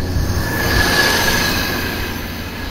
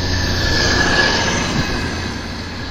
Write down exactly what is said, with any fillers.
(no speech)